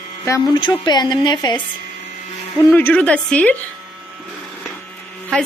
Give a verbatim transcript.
Ben bunu çok beğendim, nefes. Bunun ucunu da sil.